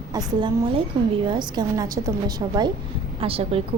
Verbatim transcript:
আসসালামু আলাইকুম ভিউয়ার্স, কেমন আছো তোমরা সবাই? আশা করি খুব